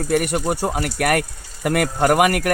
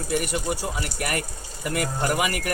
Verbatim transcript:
પહેરી શકો છો અને ક્યાંય તમે ફરવા નીકળ્યા